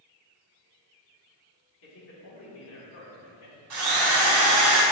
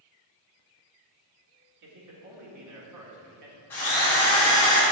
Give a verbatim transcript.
If he could only be there first and catch the